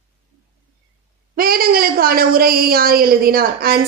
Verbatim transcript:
வேதங்களுக்கான உரையை யார் எழுதினார்? ஆன்சர்